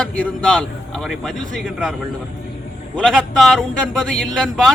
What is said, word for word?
இருந்தால் அவரை பதிவு செய்கின்றார் வள்ளுவர். உலகத்தார் உண்டென்பது இல்லென்பான்